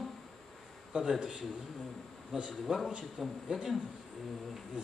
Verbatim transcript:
когда это все, начали ворочать, там, и один из